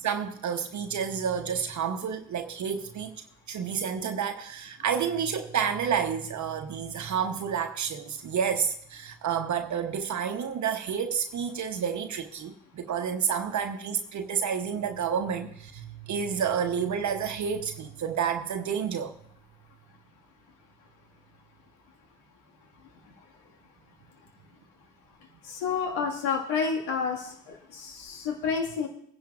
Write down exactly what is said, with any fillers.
Some uh, speech is uh, just harmful, like hate speech should be censored. That I think we should penalize uh, these harmful actions. Yes, uh, but uh, defining the hate speech is very tricky because in some countries, criticizing the government is uh, labeled as a hate speech. So that's a danger. So, uh, surprise, uh, s- surprising.